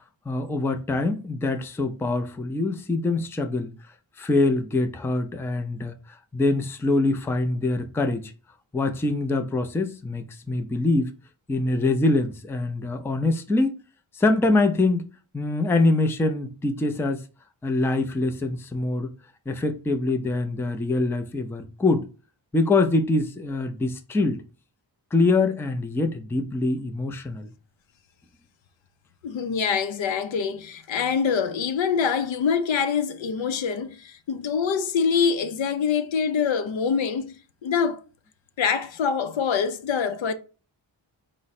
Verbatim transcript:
uh, over time. That's so powerful. You'll see them struggle, fail, get hurt, and uh, then slowly find their courage. Watching the process makes me believe in resilience, and uh, honestly, sometimes I think mm, animation teaches us uh, life lessons more effectively than the real life ever could, because it is uh, distilled, clear, and yet deeply emotional. Yeah, exactly. And uh, even the humor carries emotion. Those silly, exaggerated uh, moments, the pratfalls, the